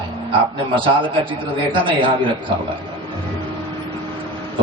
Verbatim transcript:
आपने मशाल का चित्र देखा ना, यहाँ भी रखा हुआ है।